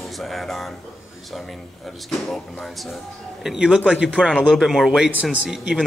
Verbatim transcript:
to add on. So I mean, I just keep an open mindset. And you look like you put on a little bit more weight since even